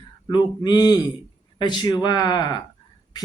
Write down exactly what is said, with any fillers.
ลูกหนี้ได้ชื่อว่า